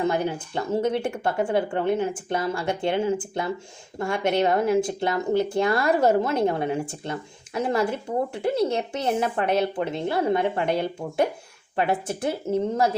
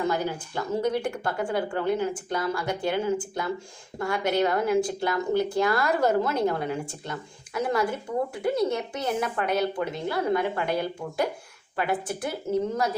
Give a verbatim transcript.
இந்த மாதிரி நினச்சிக்கலாம். உங்கள் வீட்டுக்கு பக்கத்தில் இருக்கிறவங்களையும் நினச்சிக்கலாம், அகத்தியரை நினச்சிக்கலாம், மகா பெரியவாவை நினச்சிக்கலாம். உங்களுக்கு யார் வருமோ நீங்கள் அவங்கள நினச்சிக்கலாம். அந்த மாதிரி போட்டுட்டு நீங்கள் எப்போ என்ன படையல் போடுவீங்களோ அந்த மாதிரி படையல் போட்டு படைச்சிட்டு நிம்மதி